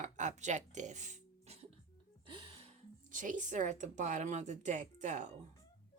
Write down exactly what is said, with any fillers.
objective. Chaser at the bottom of the deck, though.